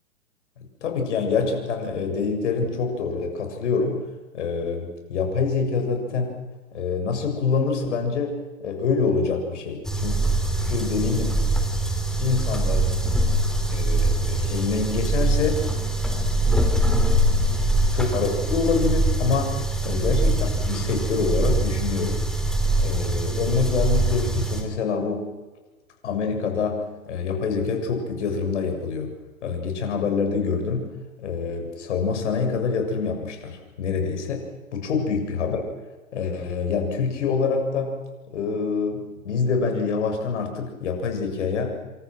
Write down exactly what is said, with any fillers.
Tabii ki, yani, gerçekten, eee, dediklerin çok doğru, eee, katılıyorum. Eee, yapay zekâ zaten, eee, nasıl kullanılırsa bence, eee, öyle olacak bir şey. Çünkü dediğin gibi insanlar bunu, eee, eline geçerse çok aralıklı olabilir ama, eee, gerçekten bir sektör olarak düşünüyorum. Eee, örnek vermek gerekirse mesela bu Amerika'da, eee, yapay zekâya çok büyük yatırımlar yapılıyor. Eee, geçen haberlerde gördüm. Eee, savunma sanayi kadar yatırım yapmışlar neredeyse. Bu çok büyük bir haber. Eee, yani Türkiye olarak da, ııı, biz de bence yavaştan artık yapay zekâya